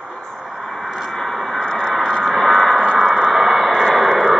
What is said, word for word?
(no speech)